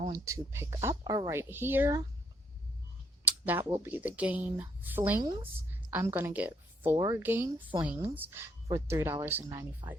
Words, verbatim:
going to pick up are right here. That will be the Gain Flings. I'm going to get four Gain Flings for three dollars and ninety-five